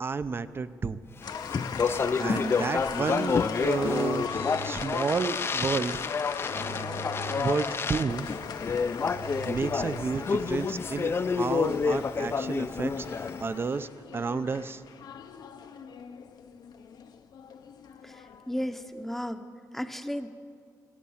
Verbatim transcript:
I matter too. Nosso amigo and Fidel Castro vai morrer. Small world, world too, makes a huge difference in how our action affects others around us. Yes, wow. Actually,